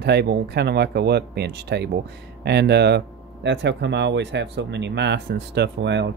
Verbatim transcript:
table, kind of like a workbench table, and uh, that's how come I always have so many mice and stuff around.